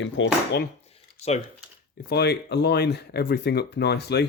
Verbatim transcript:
important one. So if I align everything up nicely,